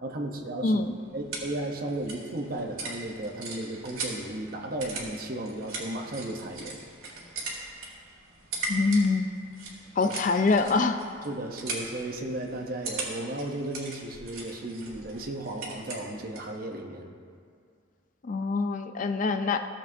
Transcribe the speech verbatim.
然后他们只要是 A A I 稍微一覆盖了他那个他们那个工作领域，达到了他们期望的要求，马上就裁员。嗯，好残忍啊！是的，是的，所以现在大家也，我们澳洲这边其实也是人心惶惶，在我们这个行业里面。哦，嗯，那那。